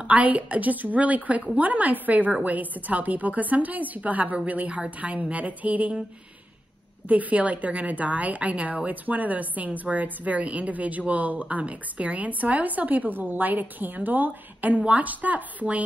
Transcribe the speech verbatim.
I just really quick, one of my favorite ways to tell people, because sometimes people have a really hard time meditating. They feel like they're going to die. I know it's one of those things where it's very individual um, experience. So I always tell people to light a candle and watch that flame